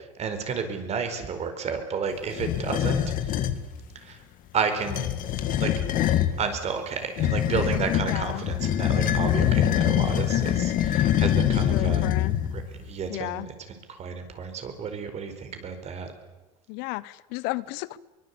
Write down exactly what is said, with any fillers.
And it's gonna be nice if it works out, but like if it doesn't, I can, like, I'm still okay. And like building that kind of confidence in that, like, I'll be okay no matter what is, is has been kind really of, uh, yeah, it's yeah. been it's been quite important. So what do you what do you think about that? Yeah. Just, um, just a